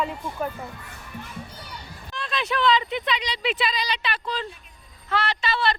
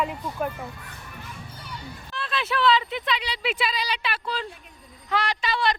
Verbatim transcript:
खाली फुकट कशा वरती चढल्यात बिचारायला टाकून. हा आता वर